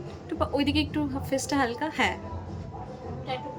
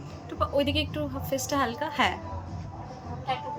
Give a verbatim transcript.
একটু ওইদিকে একটু ফেসটা হালকা, হ্যাঁ